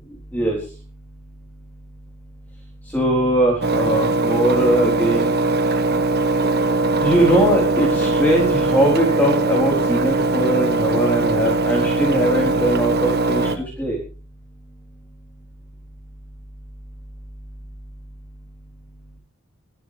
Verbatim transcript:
Yes. So, uh, more uh, again, you know, it's strange how we talk about season for an hour and a half and still haven't run out of things to say.